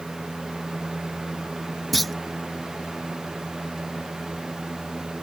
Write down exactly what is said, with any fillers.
(no speech)